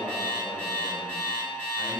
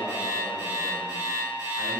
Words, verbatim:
(no speech)